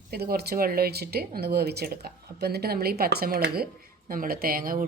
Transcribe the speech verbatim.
അപ്പോൾ ഇത് കുറച്ച് വെള്ളം ഒഴിച്ചിട്ട് ഒന്ന് വേവിച്ചെടുക്കാം. അപ്പോൾ എന്നിട്ട് നമ്മൾ ഈ പച്ചമുളക് നമ്മൾ തേങ്ങ